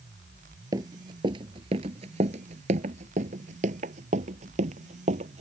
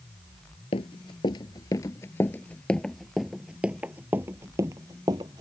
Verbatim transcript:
(no speech)